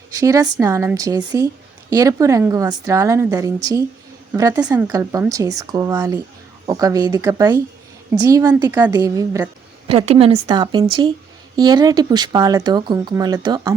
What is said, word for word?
శిరస్నానం చేసి ఎరుపు రంగు వస్త్రాలను ధరించి వ్రత సంకల్పం చేసుకోవాలి. ఒక వేదికపై జీవంతికా దేవి వ్రత ప్రతిమను స్థాపించి ఎర్రటి పుష్పాలతో కుంకుమలతో